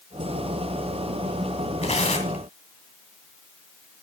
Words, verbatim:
(no speech)